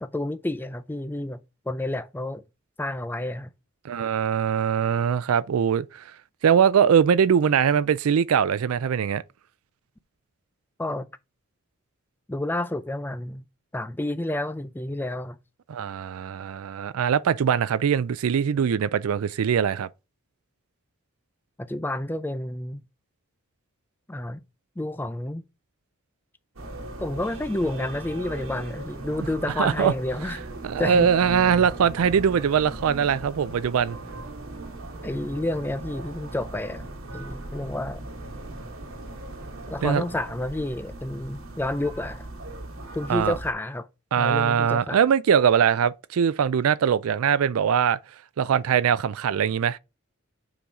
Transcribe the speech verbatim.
ประตูมิติอะครับพี่ที่แบบคนในแลบเขาสร้างเอาไว้อะครับอ่าครับโอ้แสดงว่าก็เออไม่ได้ดูมานานใช่ไหมมันเป็นซีรีส์เก่าแล้วใช่ไหมถ้าเป็นอย่างเงี้ยก็ดูล่าสุดก็ประมาณสามปีที่แล้วสี่ปีที่แล้วครับอ่าอ่าแล้วปัจจุบันนะครับที่ยังดูซีรีส์ที่ดูอยู่ในปัจจุบันคือซีรีส์อะไรครับปัจจุบันก็เป็นอ่าดูของผมก็ไม่ค่อยดูเหมือนกันนะซีรีส์ปัจจุบันเนี่ยดูดูละครไทยอย่างเดียว ใช่เอออ่าละครไทยที่ดูปัจจุบันละครอะไรครับผมปัจจุบันไอ้เรื่องเนี้ยพี่ที่เพิ่งจบไปอ่ะไอ้เรื่องว่าละคเรื่องรช่องสามอะพี่เป็นย้อนยุคอ่ะคุณอ่า พี่เจ้าขาครับอ่าเรื่องคุณพี่เจ้าขา เอ้ยมันเกี่ยวกับอะไรครับชื่อฟังดูน่าตลกอย่างน่าเป็นแบบว่าละครไทยแนวขำขันอะไรอย่างนี้ไหม